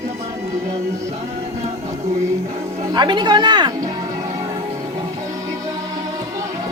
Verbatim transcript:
Arvin, ikaw na!